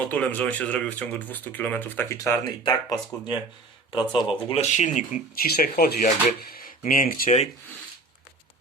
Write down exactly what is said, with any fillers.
motulem, że on się zrobił w ciągu dwustu kilometrów taki czarny i tak paskudnie pracował. W ogóle silnik ciszej chodzi, jakby miękciej.